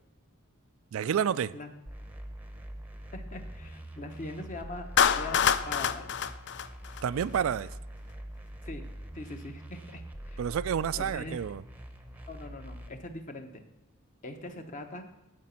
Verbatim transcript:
De aquí la anoté. La, la siguiente se llama Paradise. ¿También Paradise? Sí, sí, sí, sí. ¿Pero eso que es una saga? ¿Qué? No, no, no, no. Este es diferente. Este se trata